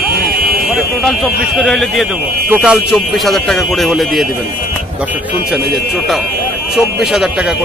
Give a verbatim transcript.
মানে টোটাল চব্বিশ করে হলে দিয়ে দেবো। টোটাল চব্বিশ হাজার টাকা করে হলে দিয়ে দিবেন। দর্শক শুনছেন, এই যে টোটাল চব্বিশ হাজার টাকা